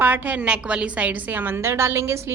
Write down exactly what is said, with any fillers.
part है, नेक वाली side से हम अंदर डालेंगे स्लीव